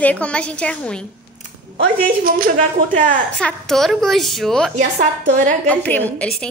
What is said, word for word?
Ver como a gente é ruim. Oi, gente, vamos jogar contra Satoru Gojo e a Satora Gojo. Eles têm